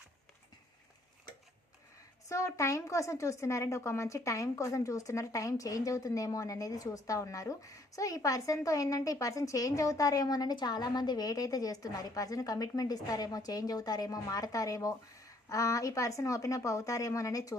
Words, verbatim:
So time కోసం చూస్తున్నారంటే ఒక మంచి టైం కోసం చూస్తున్నారు, టైం చేంజ్ అవుతుందేమో అని అనేది చూస్తూ ఉన్నారు. సో ఈ పర్సన్తో ఏంటంటే ఈ పర్సన్ చేంజ్ అవుతారేమో అని చాలామంది వెయిట్ అయితే చేస్తున్నారు. ఈ పర్సన్ కమిట్మెంట్ ఇస్తారేమో, చేంజ్ అవుతారేమో, మారతారేమో, ఈ పర్సన్ ఓపెన్ అప్ అవుతారేమో అనేది